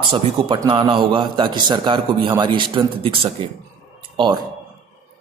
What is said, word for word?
सभी को पटना आना होगा ताकि सरकार को भी हमारी स्ट्रेंथ दिख सके और